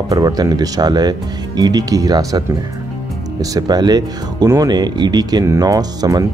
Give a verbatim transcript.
प्रवर्तन निदेशालय ईडी की हिरासत में है। इससे पहले उन्होंने ईडी के नौ समन